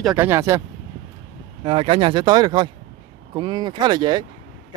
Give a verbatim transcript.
cho cả nhà xem, à, cả nhà sẽ tới được thôi, cũng khá là dễ.